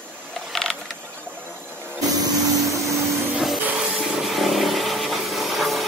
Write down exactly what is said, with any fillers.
(no speech)